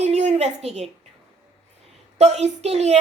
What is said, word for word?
will you investigate? तो इसके लिए